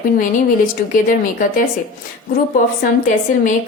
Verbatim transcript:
When many village together make a tehsil. Group of some tehsil make